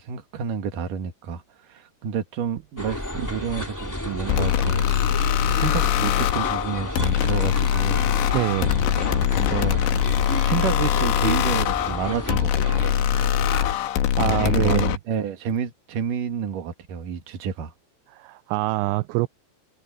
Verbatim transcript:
생각하는 게 다르니까. 근데 좀 말씀드리면서도 지금 뭔가 좀 생각지 못했던 부분이 좀 들어가지고 네. 뭔가 생각이 좀 개인적으로 좀 많아진 것 같아요. 아 네. 뭔가 예 재미 재미있는 것 같아요, 이 주제가. 아 그렇